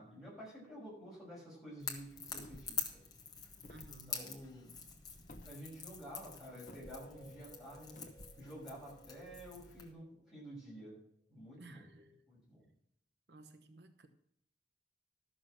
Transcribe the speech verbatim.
Meu pai sempre gostou dessas coisas de ficção científica. Então, a gente jogava, cara. Eu pegava um dia à tarde, jogava até o fim do, fim do dia. Muito bom, muito bom. Nossa, que bacana.